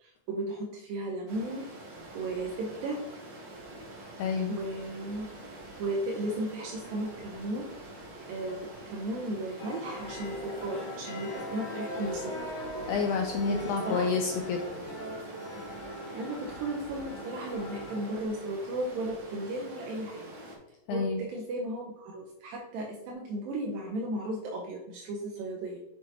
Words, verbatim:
وبنحط فيها ليمون وزبدة أيوه. و وت لازم تحشي السمك كمون، آآ كمون وملح عشان الزفارة، عشان السمك ريحته مسكرة. أيوه، عشان يطلع كويس وكده. لمّا بيدخلوا الفرن بصراحة ما بيهتموا ولا سلطات ولا بتنجان ولا أي حاجة، هو أيوه. بيتاكل زي ما هو مع رز، حتى السمك البوري باعمله مع رز أبيض مش رز صيادية.